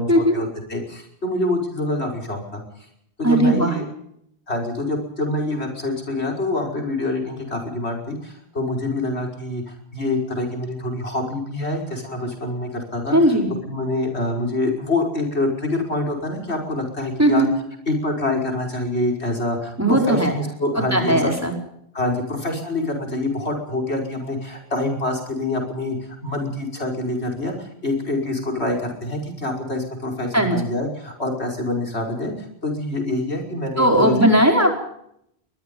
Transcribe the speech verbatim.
छोटे होते थे, तो मुझे वो चीज़ों का काफ़ी शौक था। तो जब अरे मैं वाह! ये हाँ जी, तो जब जब मैं ये वेबसाइट्स पे गया तो वहाँ पे वीडियो एडिटिंग की काफ़ी डिमांड थी। तो मुझे भी लगा कि ये एक तरह की मेरी थोड़ी हॉबी भी है, जैसे मैं बचपन में करता था। हाँ जी। तो फिर मैंने अ, मुझे वो एक ट्रिगर पॉइंट होता है ना कि आपको लगता है हुँ, कि हुँ। यार एक बार ट्राई करना चाहिए एक ऐज़ अ वो तो है, प्रोफेशनिस्ट को हाँ होता जी, है ऐसा ऐसा। हाँ जी, प्रोफेशनली करना चाहिए। बहुत हो गया कि हमने टाइम पास के लिए अपनी मन की इच्छा के लिए कर लिया। एक एक इसको ट्राई करते हैं कि क्या पता इसमें प्रोफेशन हाँ बन जी। जाए और पैसे बनने स्टार्ट हो जाए। तो जी, ये यही है कि मैंने तो अ, अ, जब बनाए आप?